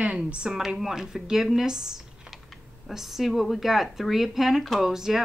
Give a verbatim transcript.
And somebody wanting forgiveness. Let's see what we got. Three of Pentacles. Yep.